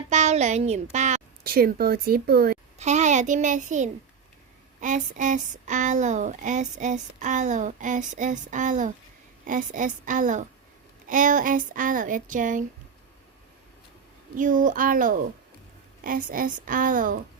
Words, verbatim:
包兩元包，全部紙背，睇下有啲咩先。S S R S S R S S R S S R L S R 一張 U R S S R